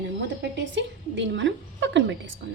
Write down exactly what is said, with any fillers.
మూత పెట్టేసి దీన్ని మనం పక్కన పెట్టేసుకుందాం.